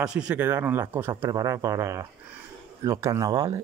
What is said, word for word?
Así se quedaron las cosas preparadas para los carnavales.